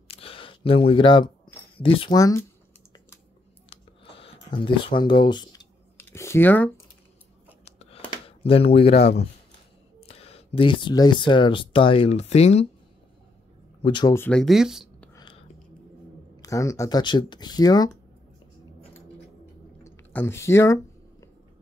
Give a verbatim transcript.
Then we grab this one, and this one goes here. Then we grab this laser style thing, which goes like this, and attach it here and here.